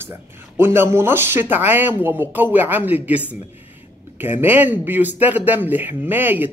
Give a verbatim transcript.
قلنا منشط عام ومقوي عام للجسم، كمان بيستخدم لحماية